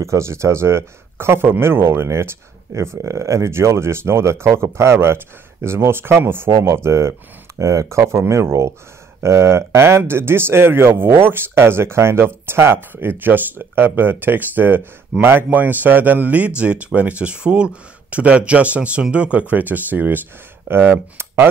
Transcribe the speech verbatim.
because it has a copper mineral in it. If uh, any geologists know that chalcopyrite is the most common form of the uh, copper mineral. Uh, and this area works as a kind of tap. It just uh, takes the magma inside and leads it, when it is full, to the adjacent Sundunga crater series. Uh,